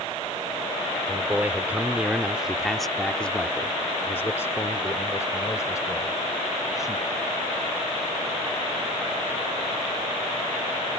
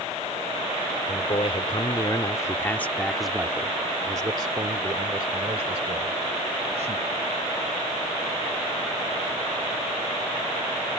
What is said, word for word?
When the boy had come near enough, he passed back his rifle, and his lips formed the almost noiseless word, "Shoot."